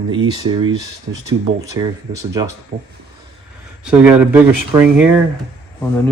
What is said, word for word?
In the E series, there's two bolts here that's adjustable. So you got a bigger spring here on the new